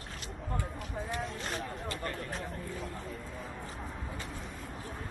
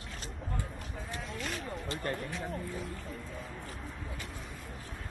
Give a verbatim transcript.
佢就係整緊啲。